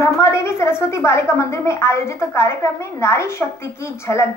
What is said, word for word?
ब्रह्मा देवी सरस्वती बालिका मंदिर में आयोजित कार्यक्रम में नारी शक्ति की झलक